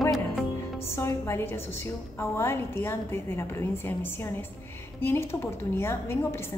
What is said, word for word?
Buenas, soy Valeria Suciú, abogada litigante de la provincia de Misiones, y en esta oportunidad vengo a presentar